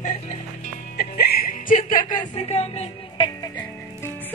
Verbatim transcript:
चिंता का सगा में